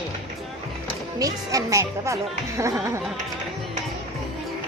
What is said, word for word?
mix and match หรือเปล่าลูก